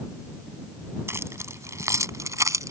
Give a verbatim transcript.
(no speech)